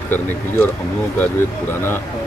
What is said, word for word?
करने के लिए और हम लोगों का जो एक पुराना